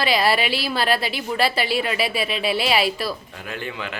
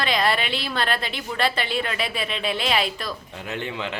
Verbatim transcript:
ಅರಳಿ ಮರದಡಿ ಬುಡ ತಳಿರೊಡೆದೆರಡೆಲೆ ಆಯ್ತು. ಅರಳಿ ಮರ